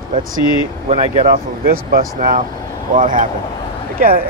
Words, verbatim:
Let's see when I get off of this bus now what happened. Again,